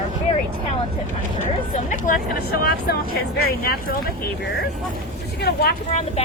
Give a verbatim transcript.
Very talented hunter. So Nicolette's going to show off some of his very natural behaviors. So she's going to walk him around the back.